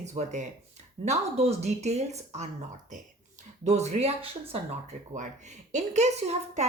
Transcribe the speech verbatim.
were there. Now those details are not there. Those reactions are not required. In case you have